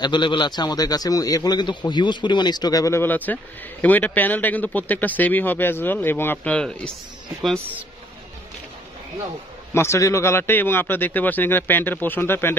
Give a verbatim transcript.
available আছে আমাদের কাছে এবং এগুলো কিন্তু হিউজ পরিমাণে স্টক অ্যাভেলেবেল আছে এবং এটা প্যানেলটা কিন্তু প্রত্যেকটা সেমই হবে অ্যাজ ওয়েল এবং আপনার সিকোয়েন্স মাস্টার্ড ইয়েলো কালারটাই এবং আপনারা দেখতে পাচ্ছেন এখানে প্যান্টের পোর্শনটা প্যান্ট